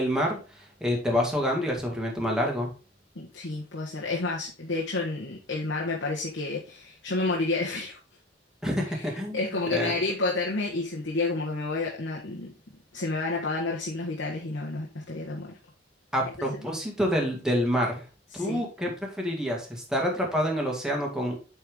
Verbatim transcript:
el mar, eh, te vas ahogando y el sufrimiento más largo. Sí, puede ser. Es más, de hecho, en el mar me parece que yo me moriría de frío. Es como que me Eh, daría hipotermia y sentiría como que me voy a- no, se me van apagando los signos vitales y no, no, no estaría tan bueno. a Entonces, propósito del, del mar, sí. ¿tú qué preferirías? ¿Estar atrapado en el océano con